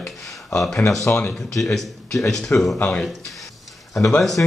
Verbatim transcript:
uh, Panasonic G H two on it. And one thing